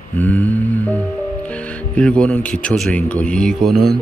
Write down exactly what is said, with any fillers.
음, 일 권은 기초적인 거, 이 권은